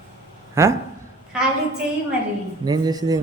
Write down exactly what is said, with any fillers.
నేను చేసేది